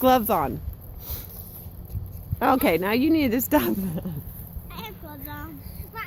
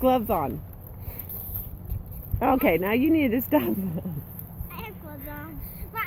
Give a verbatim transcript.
gloves on. Okay, now you need to stop.